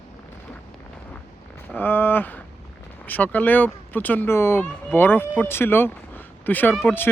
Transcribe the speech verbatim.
সকালেও প্রচণ্ড বরফ পড়ছিল, তুষার পড়ছিল।